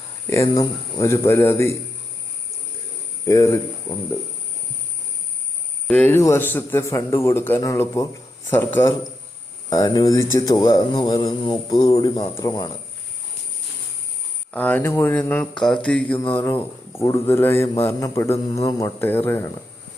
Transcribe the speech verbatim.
എന്നും ഒരു പരാതി ഏറിൽ ഉണ്ട്. ഏഴ് വർഷത്തെ ഫണ്ട് കൊടുക്കാനുള്ളപ്പോൾ സർക്കാർ അനുവദിച്ച തുക എന്ന് പറയുന്നത് മുപ്പത് കോടി മാത്രമാണ്. ആനുകൂല്യങ്ങൾ കാത്തിരിക്കുന്നവരോ കൂടുതലായി മരണപ്പെടുന്നതും ഒട്ടേറെയാണ്.